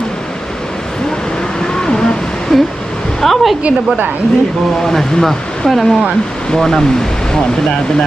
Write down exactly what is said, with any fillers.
เอ้าไปกินแต่บ่ได้นี่บ่น่ะเห็นบ่บ่น้ำหอนบ่น้ำหอนเป็นดาเป็นดา